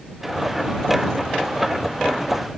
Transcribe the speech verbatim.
(no speech)